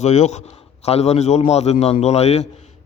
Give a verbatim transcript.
yok. Galvanize olmadığından dolayı